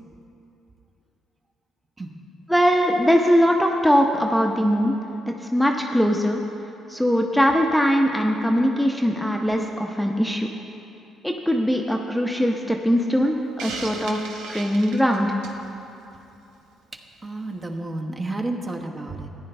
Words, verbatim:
Well, there's a lot of talk about the moon. It's much closer, so travel time and communication are less of an issue. It could be a crucial stepping stone, a sort of training ground. Ah, the moon. I hadn't thought about it.